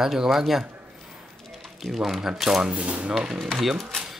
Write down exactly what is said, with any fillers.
cho các bác nha. Cái vòng hạt tròn thì nó cũng hiếm.